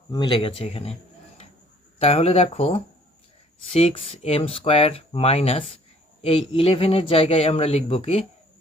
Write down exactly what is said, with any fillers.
মিলে গেছে এখানে। তাহলে দেখো সিক্স এম স্কোয়ার মাইনাস এই ইলেভেনের জায়গায় আমরা লিখব কি